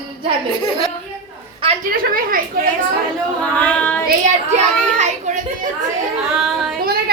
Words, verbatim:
আন্টিরা সবাই হাই করে দাও। এই আন্টি আগেই হাই করে দিয়েছে।